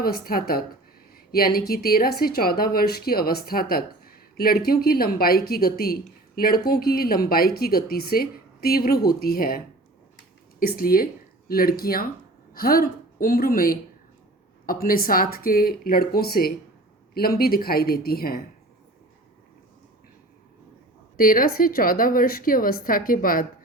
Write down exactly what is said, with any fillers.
अवस्था तक यानी कि तेरह से चौदह वर्ष की अवस्था तक लड़कियों की लंबाई की गति लड़कों की लंबाई की गति से तीव्र होती है। इसलिए लड़कियां हर उम्र में अपने साथ के लड़कों से लंबी दिखाई देती हैं। तेरह से चौदह वर्ष की अवस्था के बाद